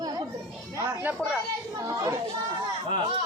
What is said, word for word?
Lapura.